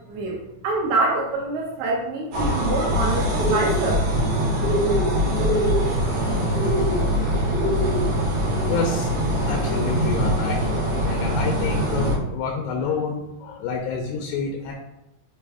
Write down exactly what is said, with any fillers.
view. And that openness helped me feel more honest with myself. Yes, absolutely, you are right. And I think uh, working alone, like as you said, and